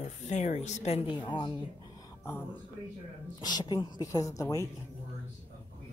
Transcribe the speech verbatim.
very spendy on um, shipping because of the weight.